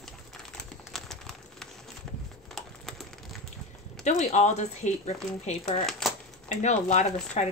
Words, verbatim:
Don't we all just hate ripping paper? I know a lot of us try to